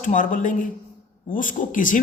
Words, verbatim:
marble लेंगे, उसको किसी